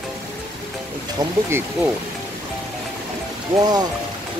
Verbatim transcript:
전복이 있고, 와